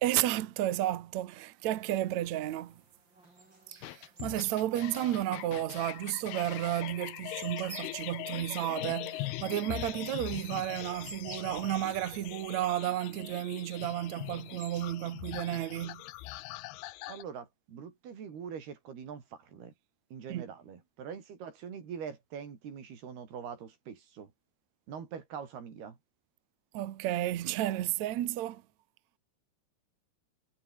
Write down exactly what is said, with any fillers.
Esatto, esatto, chiacchiere pre-cena. Ma se stavo pensando una cosa, giusto per divertirci un po' e farci quattro risate, ma ti è mai capitato di fare una figura, una magra figura davanti ai tuoi amici o davanti a qualcuno comunque a cui tenevi? Allora, brutte figure cerco di non farle, in Mm. generale, però in situazioni divertenti mi ci sono trovato spesso, non per causa mia. Ok, cioè nel senso?